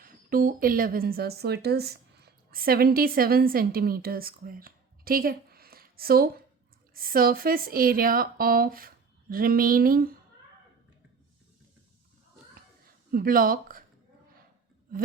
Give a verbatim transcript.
To eleven ज़ा, so it is seventy seven centimetre square. ठीक है. सो surface area of remaining block